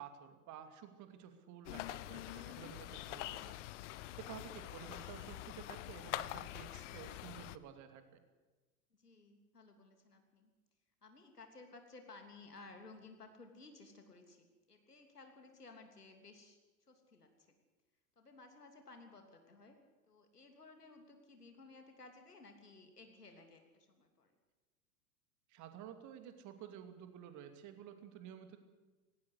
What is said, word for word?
পাথর বা শুকনো কিছু ফুল রাখা যায় সেটা হলে কি পরিবেশটাও সুরক্ষিত থাকবে এবং আপনার পরিবেশের সৌন্দর্য বজায় থাকবে। জি, ভালো বলেছেন আপনি। আমি কাচের পাত্রে পানি আর রঙিন পাথর দিয়েই চেষ্টা করেছি। এতে খেয়াল করেছি আমার যে বেশ স্বস্তি লাগছে। তবে মাঝে, মাঝে পানি বদলাতে হয়। তো এই ধরনের উদ্যোগ কি দীর্ঘমেয়াদে কাজে দেয় নাকি একঘেয়ে লাগে একটা সময় পর? সাধারণত এই যে ছোট যে উদ্যোগগুলো রয়েছে এগুলো কিন্তু নিয়মিত